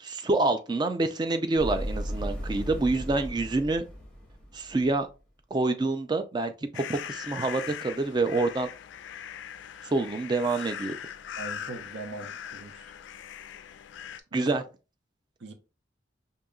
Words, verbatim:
su altından beslenebiliyorlar en azından kıyıda. Bu yüzden yüzünü suya koyduğunda belki popo kısmı havada kalır ve oradan solunum devam ediyordur. Yani çok güzel mantıklı. Güzel. Güzel.